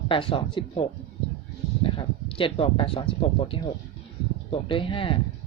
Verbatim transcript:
แปดสองสิบหกนะครับเจ็ดบวกแปดสองสิบหกบวกที่หกบวกด้วยห้า